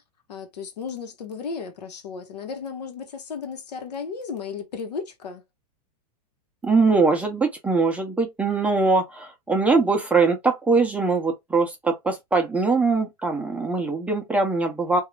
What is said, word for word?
А, то есть нужно, чтобы время прошло. Это, наверное, может быть особенности организма или привычка? Может быть, может быть, но у меня и бойфренд такой же. Мы вот просто поспать днем, там, мы любим прям. У меня быва